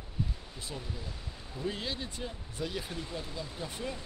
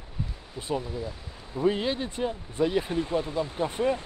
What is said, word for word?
условно говоря. Вы едете, заехали куда-то там в кафе,